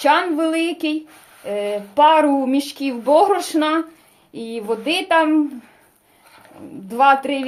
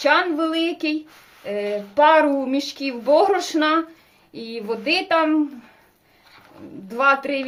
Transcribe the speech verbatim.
чан великий, пару мішків борошна і води там два-три